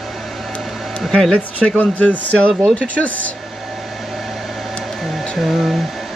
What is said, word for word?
Okay, let's check on the cell voltages. And, um,